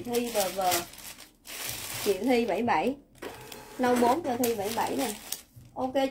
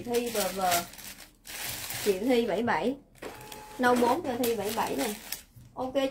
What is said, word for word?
Thi vờ vờ. Chị Thi bảy mươi bảy. Nâu bốn cho Thi bảy mươi bảy nè. Ok